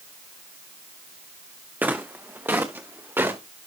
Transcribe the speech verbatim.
(no speech)